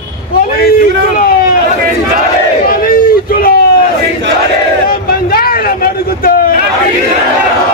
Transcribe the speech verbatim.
పోలీసులు